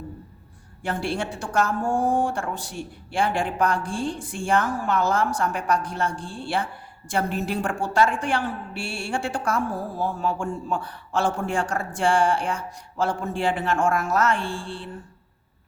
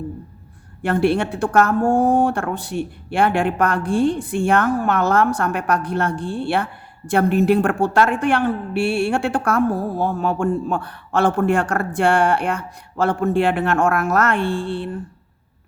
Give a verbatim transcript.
Yang diingat itu kamu terus sih ya, dari pagi, siang, malam sampai pagi lagi ya. Jam dinding berputar itu yang diingat itu kamu, maupun walaupun dia kerja ya, walaupun dia dengan orang lain.